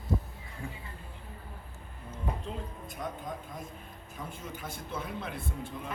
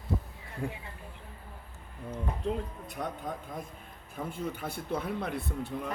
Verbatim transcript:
어, 좀 자, 다, 다, 잠시 후 다시 또 할 말 있으면 전화.